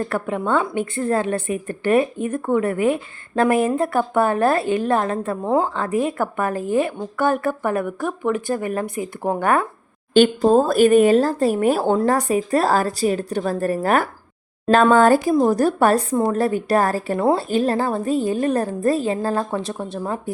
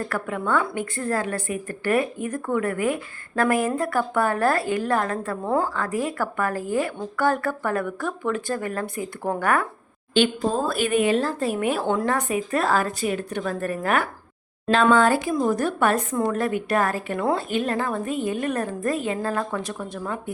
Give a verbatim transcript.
அதுக்கப்புறமா மிக்ஸி ஜாரில் சேர்த்துட்டு இது கூடவே நம்ம எந்த கப்பால் எள்ளு அளந்தமோ அதே கப்பாலேயே முக்கால் கப் அளவுக்கு பொடிச்ச வெல்லம் சேர்த்துக்கோங்க. இப்போது இது எல்லாத்தையுமே ஒன்றா சேர்த்து அரைச்சி எடுத்துகிட்டு வந்துடுங்க. நம்ம அரைக்கும் போது பல்ஸ் மோடில் விட்டு அரைக்கணும், இல்லைனா வந்து எள்ளுலேருந்து எண்ணெய்லாம் கொஞ்சம் கொஞ்சமாக